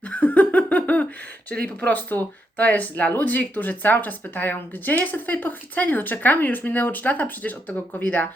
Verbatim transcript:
Czyli po prostu to jest dla ludzi, którzy cały czas pytają, gdzie jest to Twoje pochwycenie? No czekamy, już minęło trzy lata przecież od tego kowida.